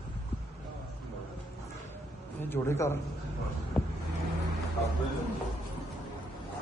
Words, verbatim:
ਇਹ ਜੋੜੇ ਕਰ